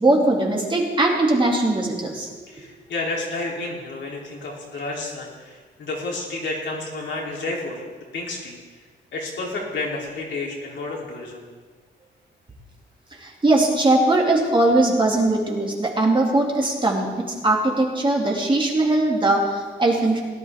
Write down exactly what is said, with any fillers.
both for domestic and international visitors. Yeah, let's dive in. You know, when you think of the Rajasthan, the first city that comes to my mind is Jaipur, the pink city. It's perfect blend of heritage and modern tourism. Yes, Jaipur is always buzzing with tourists. The Amber Fort is stunning. Its architecture, the Sheesh Mahal, the elephant